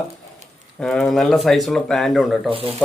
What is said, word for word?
നല്ല സൈസുള്ള പാൻറ്റും ഉണ്ട് കേട്ടോ. സൂപ്പർ